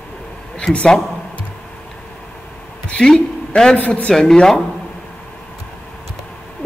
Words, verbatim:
خمسة في ألف وتسعمية